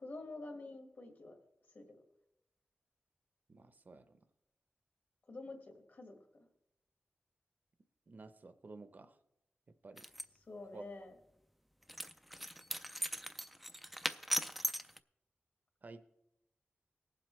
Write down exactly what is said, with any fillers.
子供がメインっぽい気はするけど。まあそうやろな。子供っていうか家族か。ナスは子供か。やっぱり。そうね。はい。